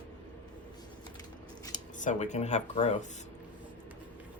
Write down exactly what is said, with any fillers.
so we can have growth.